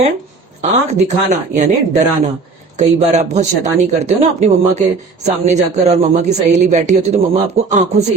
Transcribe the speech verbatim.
आंख दिखाना यानी डराना। कई बार आप बहुत शैतानी करते हो ना अपनी मम्मा के सामने जाकर, और मम्मा की सहेली बैठी होती तो मम्मा आपको आंखों से